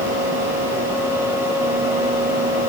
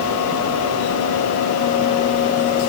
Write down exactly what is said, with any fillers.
(no speech)